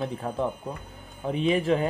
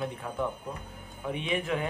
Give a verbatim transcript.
मैं दिखाता हूँ आपको। और ये जो है